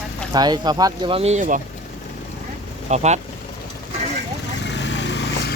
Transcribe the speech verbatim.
ไข่ข้าวผัดจะว่ามีบ่ข้าวผัด